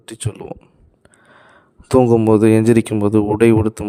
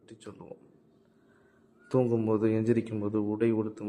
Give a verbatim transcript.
பற்றி சொல்லுவோம். தூங்கும்போது எந்திரிக்கும்போது உடை உடுத்தும்